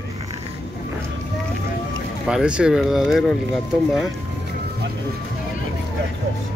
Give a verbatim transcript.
Parece verdadero la toma.